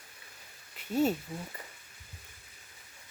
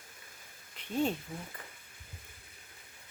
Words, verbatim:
Півник.